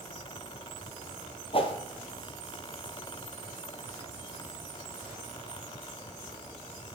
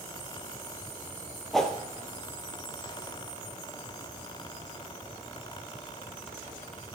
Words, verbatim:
(no speech)